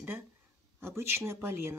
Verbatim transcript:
да, обычное полено.